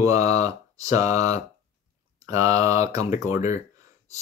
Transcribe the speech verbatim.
uh, sa uh, cam recorder.